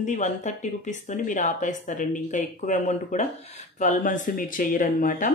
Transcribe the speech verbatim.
One thirty రూపీస్తోని మీరు ఆపేస్తారండి. ఇంకా ఎక్కువ అమౌంట్ కూడా ట్వెల్వ్ మంత్స్ మీరు చెయ్యరనమాట.